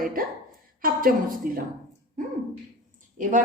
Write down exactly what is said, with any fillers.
এটা হাফ চামচ দিলাম। হুম এবার